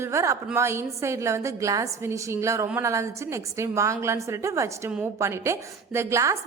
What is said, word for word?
Silver அப்புறமா இன்சைடில் வந்து class ஃபினிஷிங்லாம் ரொம்ப நல்லா இருந்துச்சு. நெக்ஸ்ட் டைம் வாங்கலான்னு சொல்லிட்டு வச்சுட்டு மூவ் பண்ணிவிட்டு இந்த கிளாஸ்